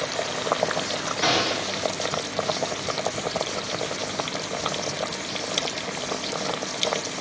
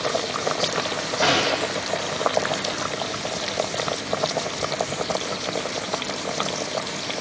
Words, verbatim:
(no speech)